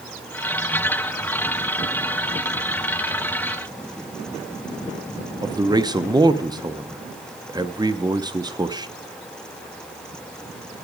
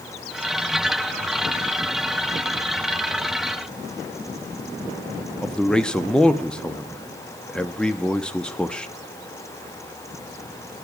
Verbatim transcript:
Of the race of Morgans, however, every voice was hushed.